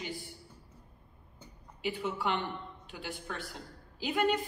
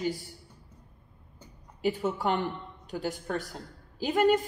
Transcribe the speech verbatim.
it will come to this person. Even if